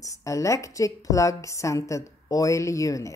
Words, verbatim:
electric plug scented oil unit.